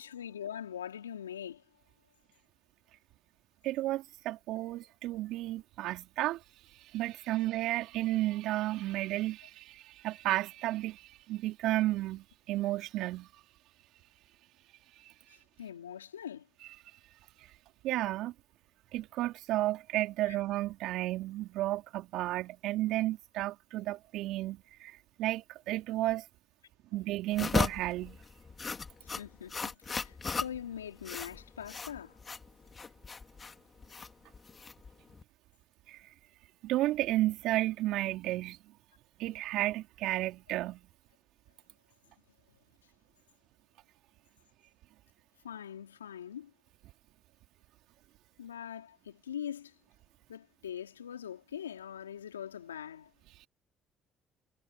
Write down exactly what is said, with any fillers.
Video and what did you make? It was supposed to be pasta, but somewhere in the middle, the pasta be- became emotional. Emotional? Yeah, it got soft at the wrong time, broke apart, and then stuck to the pan like it was begging for help. So you made mashed pasta? Don't insult my dish. It had character. Fine, fine. But at least the taste was okay, or is it also bad?